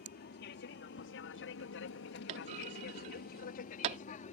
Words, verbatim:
(no speech)